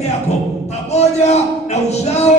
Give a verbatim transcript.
yako pamoja na uzao